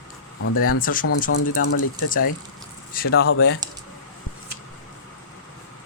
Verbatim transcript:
আমাদের অ্যান্সার সমান সমান যদি আমরা লিখতে চাই সেটা হবে